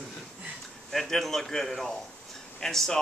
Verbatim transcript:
That didn't look good at all. And so